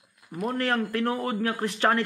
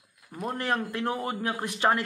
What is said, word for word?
Mo niyang tinuod nga Christianity